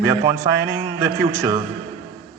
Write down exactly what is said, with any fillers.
We are consigning the future